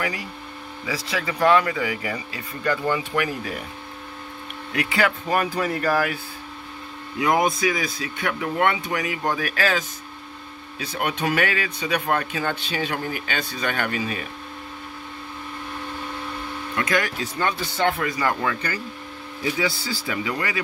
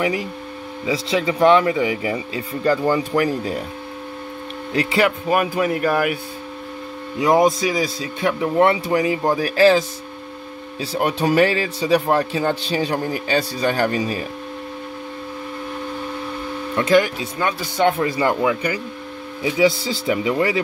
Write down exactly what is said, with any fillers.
twenty. Let's check the parameter again if we got one twenty there. It kept one twenty, guys. You all see this, it kept the one twenty, but the S is automated, so therefore I cannot change how many S's I have in here. Okay, it's not the software is not working, it's their system, the way they